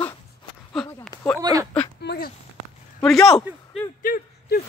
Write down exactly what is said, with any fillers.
Oh my god. What? Oh my god. Oh my god. Where'd he go? Dude, dude, dude, dude.